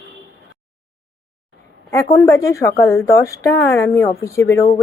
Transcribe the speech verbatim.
এখন বাজে সকাল দশটা আর আমি অফিসে বেরোবো